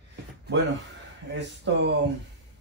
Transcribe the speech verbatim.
Bueno, esto